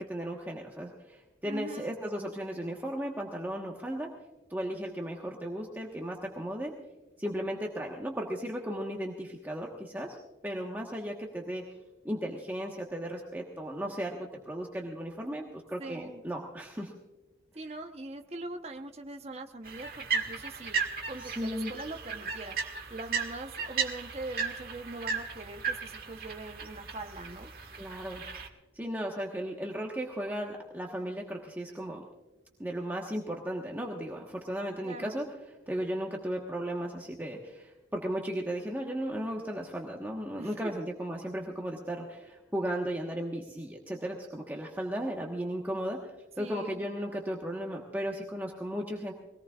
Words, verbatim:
que tener un género, o sea, tienes Ujú. estas dos opciones de uniforme, pantalón o falda, tú elige el que mejor te guste, el que más te acomode, simplemente tráelo, ¿no? Porque sirve como un identificador, quizás, pero más allá que te dé inteligencia, te dé respeto, no sé, algo te produzca el uniforme, pues creo Sí. que no. Sí, ¿no? Y es que luego también muchas veces son las familias, porque incluso si ponte que la Sí, escuela lo permitiera, las mamás obviamente muchas veces no van a querer que sus hijos lleven una falda, ¿no? claro. Sí, no, o sea, que el el rol que juega la la familia creo que sí es como de lo más importante, ¿no? Digo, afortunadamente en mi Claro. caso, te digo, yo nunca tuve problemas así de porque muy chiquita dije: "No, yo no no me gustan las faldas", ¿no? Nu nunca me sentía cómoda, siempre fue como de estar jugando y andar en bici, etcétera. Entonces, como que la falda era bien incómoda. Entonces, como que Sí. yo nunca tuve problema, pero sí conozco mucha gente